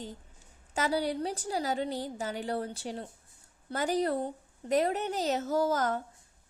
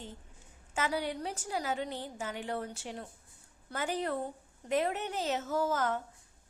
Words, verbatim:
తాను నిర్మించిన నరుని దానిలో ఉంచెను. మరియు దేవుడైన యెహోవా